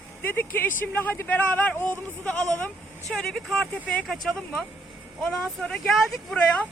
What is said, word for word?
Dedik ki eşimle hadi beraber oğlumuzu da alalım. Şöyle bir Kartepe'ye kaçalım mı? Ondan sonra geldik buraya.